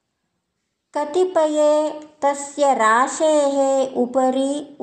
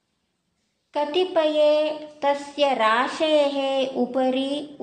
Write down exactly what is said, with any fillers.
कतिपये तस्य राशेः उपरि